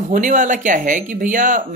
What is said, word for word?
होने वाला क्या है कि भैया